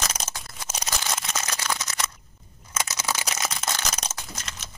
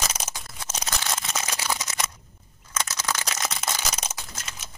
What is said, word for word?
(no speech)